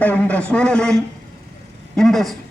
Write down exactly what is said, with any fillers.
என்ற சூழலில் இந்த